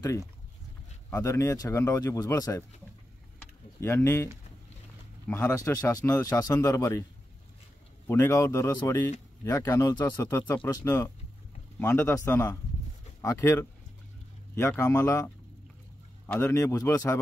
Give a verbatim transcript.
मंत्री आदरणीय छगनरावजी भुजबळ साहेब यांनी महाराष्ट्र शासन शासन दरबारी पुणेगाव दरसवाडी या कॅनलचा सततचा प्रश्न मांडत असताना अखेर या कामाला आदरणीय भुजबळ साहेब